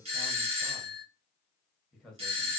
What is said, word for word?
a thousand stars because they can